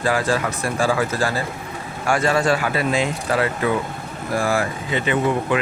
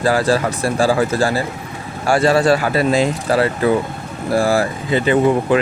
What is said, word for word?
যারা যারা হাঁটছেন তারা হয়তো জানেন, আর যারা যারা হাঁটেন নেই তারা একটু হেঁটে উপভোগ করে